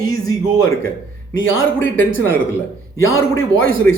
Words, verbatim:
easy Goa இருக்க, நீ யாரு கூட டென்ஷன் ஆகுறது இல்லை, யாரு கூட வாய்ஸ் ரைஸ்